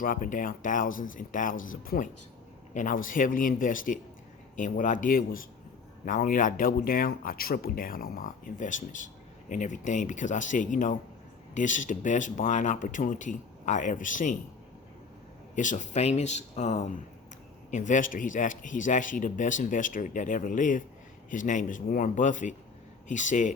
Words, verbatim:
dropping down thousands and thousands of points. And I was heavily invested. And what I did was, not only did I double down, I tripled down on my investments and everything, because I said, you know, this is the best buying opportunity I ever seen. It's a famous um, investor. He's act- he's actually the best investor that ever lived. His name is Warren Buffett. He said,